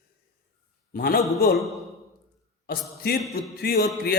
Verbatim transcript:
मानव भूगोल अस्थिर पृथ्वी और क्रिया